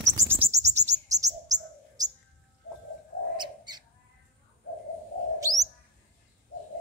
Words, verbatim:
(no speech)